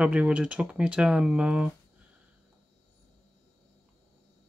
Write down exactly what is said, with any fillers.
Probably would have took me to, um, uh,